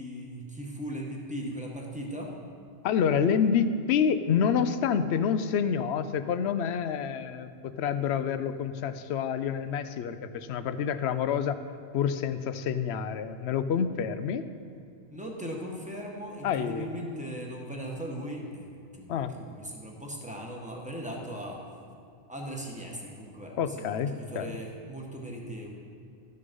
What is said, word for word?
Chi fu l'M V P di quella partita? Allora, l'M V P, nonostante non segnò, secondo me potrebbero averlo concesso a Lionel Messi perché fece una partita clamorosa pur senza segnare. Me lo confermi? Non te lo confermo, Ai. incredibilmente non venne dato a lui, e che Ah, mi sembra un po' strano, ma venne dato a Andres Iniesta, che comunque ok, è un ok. giocatore molto meritevole.